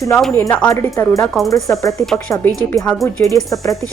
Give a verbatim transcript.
ಚುನಾವಣೆಯನ್ನ ಆಡಳಿತಾರೂಢ ಕಾಂಗ್ರೆಸ್ ಪ್ರತಿಪಕ್ಷ ಬಿಜೆಪಿ ಹಾಗೂ ಜೆಡಿಎಸ್ ಪ್ರತಿ